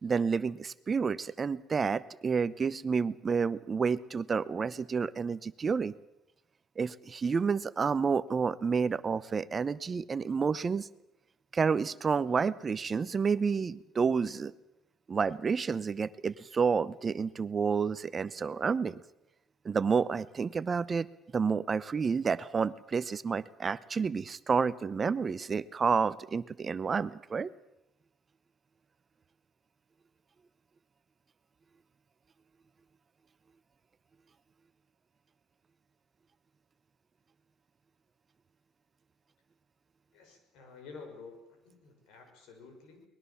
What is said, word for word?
than living spirits, and that uh, gives me uh, weight to the residual energy theory. If humans are more, more made of uh, energy and emotions, carry strong vibrations, maybe those vibrations get absorbed into walls and surroundings. And the more I think about it, the more I feel that haunted places might actually be historical memories uh, carved into the environment, right? Yes, uh, you know, bro, absolutely.